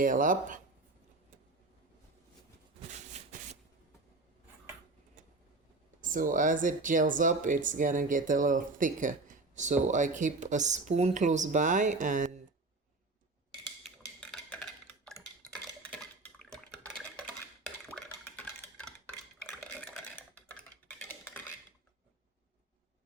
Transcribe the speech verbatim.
scale up. So as it gels up, it's gonna get a little thicker. So I keep a spoon close by and